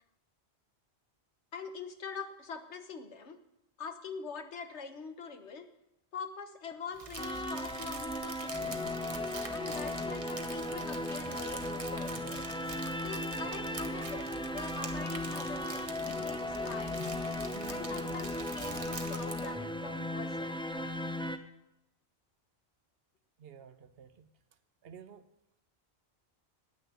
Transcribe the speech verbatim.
And instead of suppressing them, asking what they are trying to reveal, purpose evolves when you stop longing to suppress. And that's when some people appear in ways you don't see. They aren't underdressing, they're avoiding attention. It takes time. And sometimes the pain is programming from ourselves. Yeah, definitely. And you know,